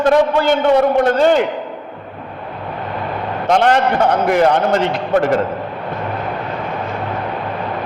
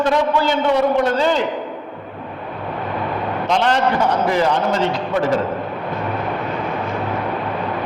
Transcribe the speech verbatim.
சிறப்பு என்று வரும் பொழுது தலாக் அங்கு அனுமதிக்கப்படுகிறது.